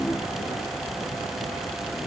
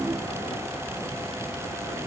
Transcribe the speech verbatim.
(no speech)